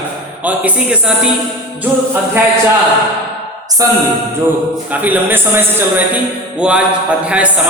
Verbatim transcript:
और इसी के साथ ही जो अध्याय चार संधि जो काफी लंबे समय से चल रही थी वो आज अध्याय समाप्त